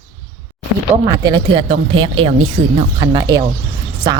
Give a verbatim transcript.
หยิบออกมาแต่ละเทือตรงแทกเอวนี่คือเนาะคันว่าเอวสา